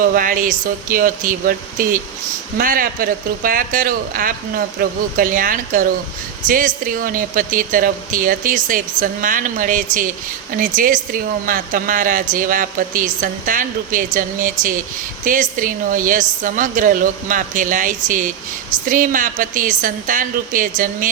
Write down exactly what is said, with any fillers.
વાળી શોકીઓથી બળતી મારા પર કૃપા કરો. આપનો પ્રભુ કલ્યાણ કરો. જે સ્ત્રીઓને પતિ તરફથી અતિશય સન્માન મળે છે અને જે સ્ત્રીઓમાં તમારા જેવા પતિ સંતાન રૂપે જન્મે છે તે સ્ત્રીનો યશ સમગ્ર લોકમાં ફેલાય છે. સ્ત્રીમાં પતિ સંતાન રૂપે જન્મે